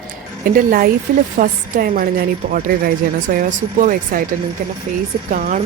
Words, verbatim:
എൻ്റെ ലൈഫിൽ ഫസ്റ്റ് ടൈമാണ് ഞാൻ ഈ പോട്രി ട്രൈ ചെയ്യുന്നത്. So I was super excited. നിങ്ങൾക്ക് എൻ്റെ ഫേസ് കാണും